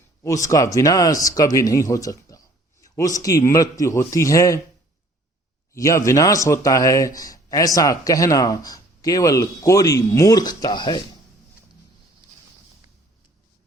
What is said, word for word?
उसका विनाश कभी नहीं हो सकता। उसकी मृत्यु होती है या विनाश होता है, ऐसा कहना केवल कोरी मूर्खता है।